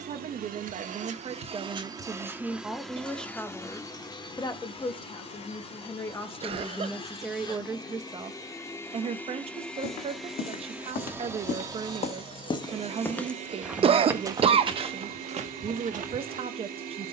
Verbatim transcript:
have been given by Bonaparte's government to detain all English travellers, but at the post-house of Missus Henry Austen gave the necessary orders herself, and her French was so perfect that she passed everywhere for a native, and her husband escaped without the least protection. These were the first objects she